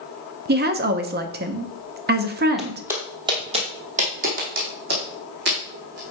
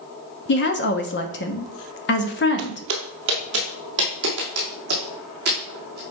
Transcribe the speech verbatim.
He has always liked him, as a friend.